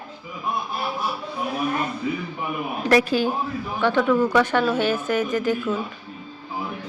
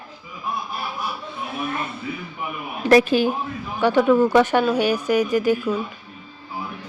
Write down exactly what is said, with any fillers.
দেখি কতটুকু কষানো হয়েছে, যে দেখুন।